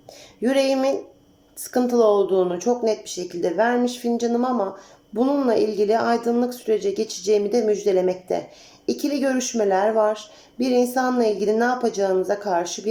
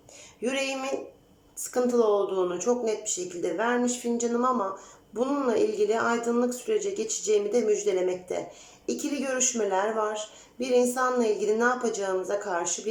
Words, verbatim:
Yüreğimin sıkıntılı olduğunu çok net bir şekilde vermiş fincanım ama bununla ilgili aydınlık sürece geçeceğimi de müjdelemekte. İkili görüşmeler var. Bir insanla ilgili ne yapacağınıza karşı bir